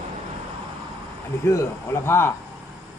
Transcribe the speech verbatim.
อันนี้คือโหระพา